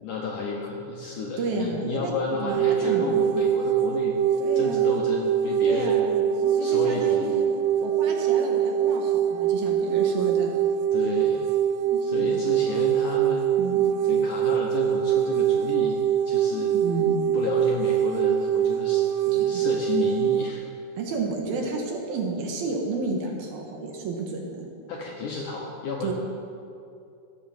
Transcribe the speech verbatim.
那倒还有可能是的，对呀，你你要不然的话，你还卷入美国的国内政治斗争，被别人说一句，我花钱了，我还不要好吗？就像别人说的。对，所以之前他们这卡塔尔政府出这个主意，就是不了解美国的人，我就是色情民意。而且我觉得他说不定也是有那么一点讨好，也说不准的。他肯定是讨好，要不然。